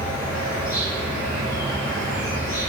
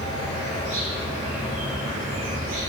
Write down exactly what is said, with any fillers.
(no speech)